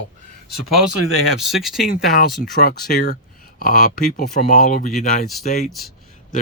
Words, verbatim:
Supposedly they have sixteen thousand trucks here, uh, people from all over the United States.